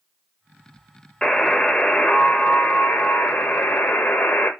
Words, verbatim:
(no speech)